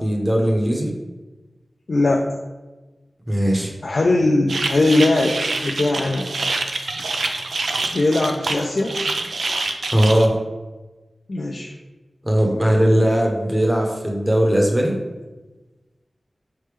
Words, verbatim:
الدوري الانجليزي. لا. ماشي. هل ال... هل اللاعب بتاعنا بيلعب في آسيا؟ اه. ماشي. طب هل اللاعب بيلعب في الدوري الاسباني؟